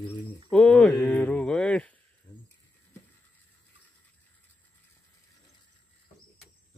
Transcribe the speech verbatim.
Biru ini. Oh, biru guys.